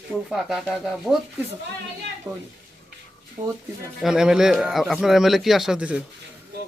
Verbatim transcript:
ফাঁকা টাকা বহুত কিছু কই বহুত কিছু। এখন এমএলএ আপনার এমএলএ কি আশ্বাস দিছে?